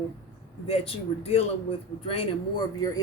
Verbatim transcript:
that you were dealing with were draining more of your